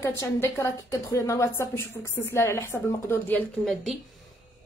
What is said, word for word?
كتشان ذكرك كتدخلي لنا الواتساب نشوف لك السلسله على حسب المقدور ديالك المادي.